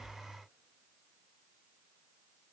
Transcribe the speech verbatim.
(no speech)